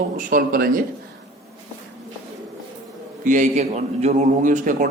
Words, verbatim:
Solve करेंगे। P I के जो रूल होंगे उसके अकॉर्डिंग